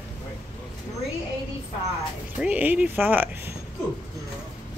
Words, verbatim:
three eighty-five. three eighty-five.